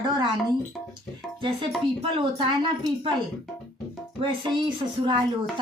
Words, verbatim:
रानी, जैसे पीपल होता है ना, पीपल, वैसे ही ससुराल होता है।